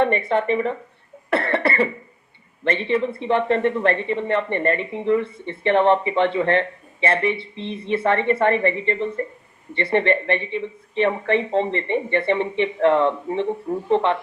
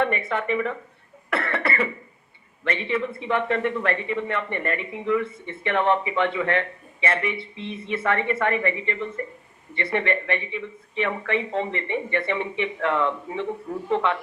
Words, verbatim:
Next आते हैं बेटा वेजिटेबल्स की बात करते हैं। तो वेजिटेबल में आपने लेडी फिंगर्स, इसके अलावा आपके पास जो है कैबेज, पीज, ये सारे के सारे वेजिटेबल्स हैं, जिसमें वेजिटेबल्स के हम कई फॉर्म लेते हैं। जैसे हम इनके इन लोगों फ्रूट को खाते